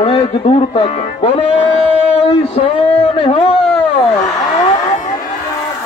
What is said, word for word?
बड़े दूर तक बोलो सो निहाल।